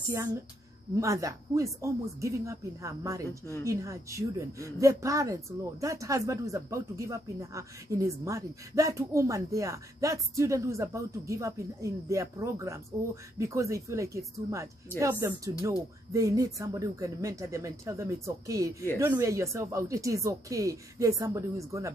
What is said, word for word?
young mother who is almost giving up in her marriage, mm-hmm. in her children, mm-hmm. the parents, Lord, that husband who is about to give up in her in his marriage, that woman there, that student who is about to give up in, in their programs, or because they feel like it's too much. Yes. Help them to know they need somebody who can mentor them and tell them it's okay. Yes. Don't wear yourself out. It is okay. There's somebody who is going to